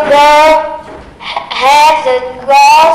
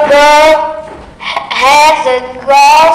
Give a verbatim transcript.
Girl has a glass